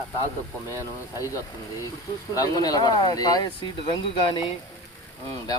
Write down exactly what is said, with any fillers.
తాలు తక్కువ మేను సైజు వస్తుంది, రంగు నిలబడుతుంది, సీడ్ రంగు కానీ